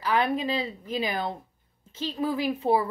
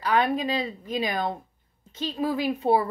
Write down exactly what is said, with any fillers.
I'm gonna, you know, keep moving forward.